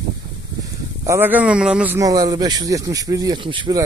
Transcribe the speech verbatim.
Əlaqə nömrəmiz nol əlli beş yüz yetmiş bir yetmiş bir